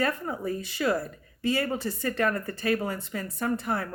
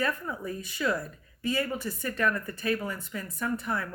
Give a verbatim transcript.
definitely should be able to sit down at the table and spend some time